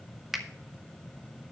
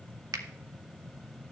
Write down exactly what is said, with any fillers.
(no speech)